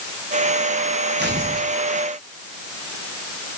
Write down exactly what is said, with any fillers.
(no speech)